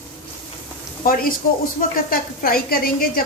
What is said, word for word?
और इसको उस वक्त तक फ्राई करेंगे जब